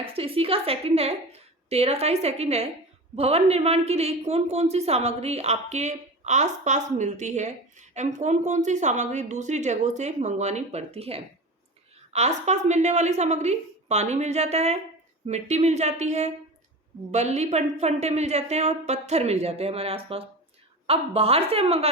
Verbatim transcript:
Next इसी का second है, तेरह का ही सेकंड है, भवन निर्माण के लिए कौन कौन सी सामग्री आपके आसपास मिलती है एवं कौन कौन सी सामग्री दूसरी जगहों से मंगवानी पड़ती है। आसपास मिलने वाली सामग्री, पानी मिल जाता है, मिट्टी मिल जाती है, बल्ली फंटे मिल जाते हैं और पत्थर मिल जाते हैं हमारे आसपास। अब बाहर से हम मंगा